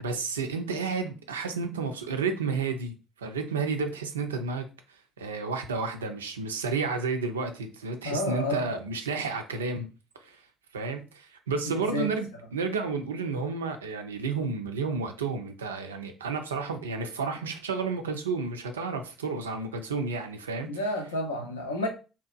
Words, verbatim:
بس انت قاعد حاسس ان انت مبسوط، الريتم هادي، فالريتم هادي ده بتحس ان انت دماغك آه، واحده واحده، مش مش سريعه زي دلوقتي، اه تحس ان اه انت مش لاحق على الكلام. فاهم؟ بس برضه بالظبط نرجع الصراحة. نرجع ونقول ان هم يعني ليهم ليهم وقتهم. انت يعني انا بصراحه يعني في فرح مش هتشغل ام كلثوم، مش هتعرف ترقص على ام كلثوم يعني. فاهم؟ لا طبعا لا، هم